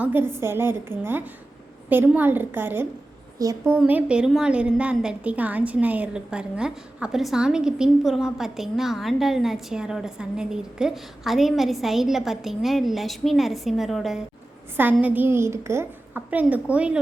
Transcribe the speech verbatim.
நாகர் சிலை இருக்குங்க. பெருமாள் இருக்கார். எப்போவுமே பெருமாள் இருந்தால் அந்த இடத்துக்கு ஆஞ்சநேயர் இருப்பாருங்க. அப்புறம் சாமிக்கு பின்புறமாக பார்த்திங்கன்னா ஆண்டாள் நாச்சியாரோட சன்னதி இருக்குது. அதே மாதிரி சைடில் பார்த்திங்கன்னா லக்ஷ்மி நரசிம்மரோட சன்னதியும் இருக்குது. அப்புறம் இந்த கோயிலோட